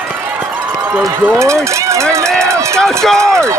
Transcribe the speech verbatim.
Go, George. Right now. Let's go, George.